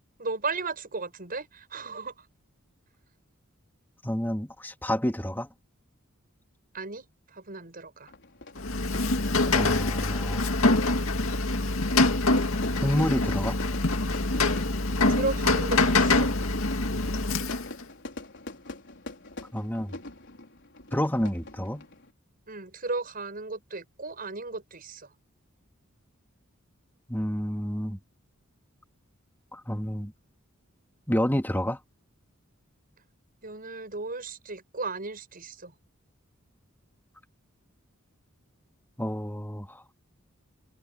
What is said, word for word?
너무 빨리 맞출 것 같은데? 그러면 혹시 밥이 들어가? 아니, 밥은 안 들어가. 국물이 들어가? 들어가는 것도 있어. 그러면 들어가는 게 있다고? 응, 들어가는 것도 있고 아닌 것도 있어. 음, 그러면 면이 들어가? 면을 넣을 수도 있고 아닐 수도 있어. 어,